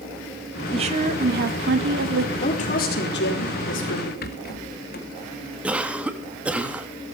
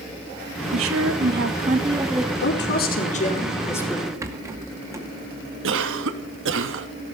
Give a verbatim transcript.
Be sure we have plenty of liquid. I trust him, Jim.